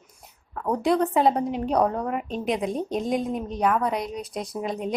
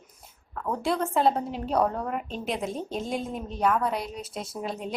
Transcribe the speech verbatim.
ಉದ್ಯೋಗ ಸ್ಥಳ ಬಂದು ನಿಮಗೆ ಆಲ್ ಓವರ್ ಇಂಡಿಯಾದಲ್ಲಿ ಎಲ್ಲೆಲ್ಲಿ ನಿಮಗೆ ಯಾವ ರೈಲ್ವೆ ಸ್ಟೇಷನ್ಗಳಲ್ಲಿ